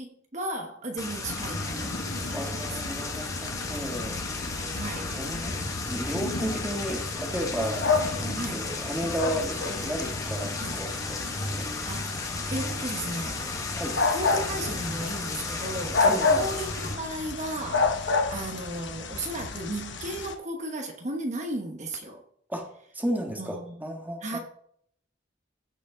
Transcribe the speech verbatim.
は全然違います。医療的に例えば羽が何かえっとですね、はい、抗体対策によるんですけど、病院の場合はあのおそらく日系の航空会社飛んでないんですよ。あ、そうなんですか。うん、あ、はい。